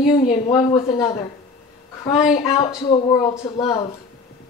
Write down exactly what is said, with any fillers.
union one with another, crying out to a world to love